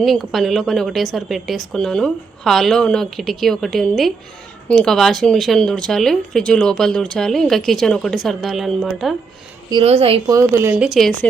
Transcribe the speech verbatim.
ఇంక పనిలో పని ఒకటేసారి పెట్టేసుకున్నాను. హాల్లో ఉన్న కిటికీ ఒకటి ఉంది, ఇంకా వాషింగ్ మిషన్ తుడచాలి, ఫ్రిడ్జ్ లోపల తుడచాలి, ఇంకా కిచెన్ ఒకటి సర్దాలి అనమాట. ఈరోజు అయిపోదులేండి చేసి